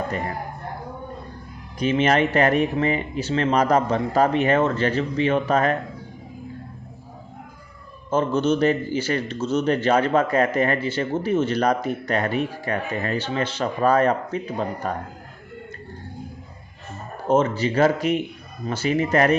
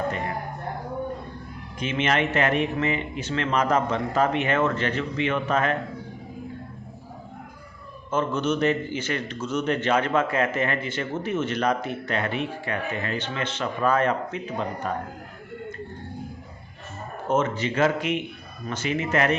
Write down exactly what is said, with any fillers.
आते हैं। कीमियाई तहरीक में इसमें मादा बनता भी है और जज्ब भी होता है, और गुदूद इसे गुदूद जाजबा कहते हैं, जिसे गुदी उजलाती तहरीक कहते हैं। इसमें सफरा या पित्त बनता है। और जिगर की मशीनी तहरीक